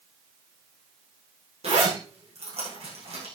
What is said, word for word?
(no speech)